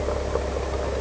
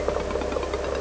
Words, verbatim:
(no speech)